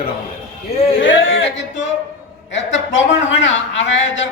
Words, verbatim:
এটা কিন্তু একটা প্রমাণ হয় না আড়াই হাজার